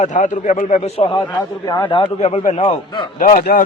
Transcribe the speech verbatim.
હાથ રૂપિયા બોલ ભાઈ, બસો હાથ હાથ રૂપિયા આઠ આઠ રૂપિયા બોલ ભાઈ, નવ દસ દસ